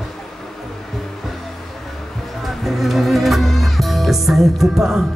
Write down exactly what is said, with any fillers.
Ne sais faut pas